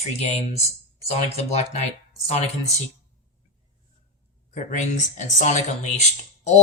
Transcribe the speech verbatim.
three games, Sonic the Black Knight, Sonic and the Secret Rings, and Sonic Unleashed.